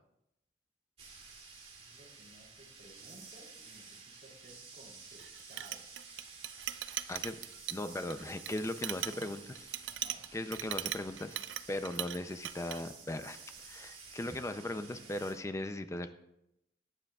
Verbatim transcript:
Hace, no, perdón, ¿qué es lo que no hace preguntas? ¿Qué es lo que no hace preguntas? Pero no necesita, verga. ¿Qué es lo que no hace preguntas? Pero sí necesita hacer